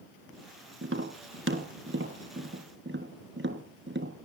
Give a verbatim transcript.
(no speech)